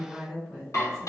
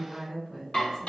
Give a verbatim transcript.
inadequate. It's